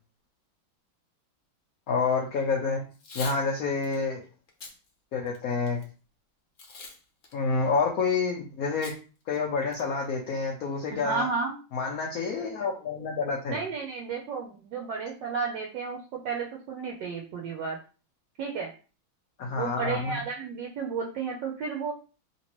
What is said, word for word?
और क्या कहते हैं, यहाँ जैसे क्या कहते हैं, हम्म, और कोई जैसे कई बार बढ़िया सलाह देते हैं तो उसे क्या हाँ हाँ। मानना चाहिए या मानना गलत है? नहीं नहीं नहीं, देखो, जो बड़े सलाह देते हैं उसको पहले तो सुननी चाहिए पूरी बात। ठीक है। हाँ वो बड़े हैं, हाँ। अगर हम बीच में बोलते हैं तो फिर वो